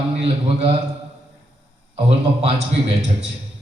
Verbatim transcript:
ની લગભગ અવલમાં પાંચમી બેઠક છે.